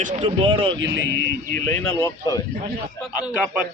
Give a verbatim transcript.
ಎಷ್ಟು ಬೋರು ಇಲ್ಲಿ ಈ ಲೈನಲ್ಲಿ ಹೋಗ್ತವೆ ಅಕ್ಕಪಕ್ಕ